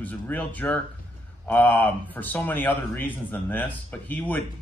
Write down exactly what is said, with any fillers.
He was a real jerk um, for so many other reasons than this, but he would